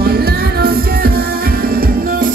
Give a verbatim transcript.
(no speech)